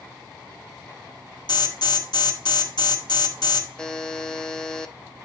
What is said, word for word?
(no speech)